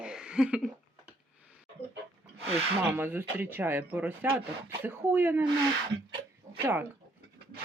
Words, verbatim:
Ось мама зустрічає поросяток, психує на нас. Так,